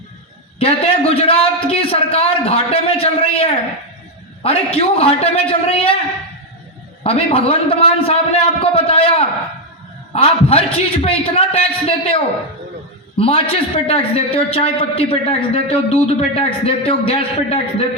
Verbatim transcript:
कहते हैं गुजरात की सरकार घाटे में चल रही है। अरे क्यों घाटे में चल रही है? अभी भगवंत मान साहब ने आपको बताया, आप हर चीज पे इतना टैक्स देते हो, माचिस पे टैक्स देते हो, चाय पत्ती पे टैक्स देते हो, दूध पे टैक्स देते हो, गैस पे टैक्स देते हो।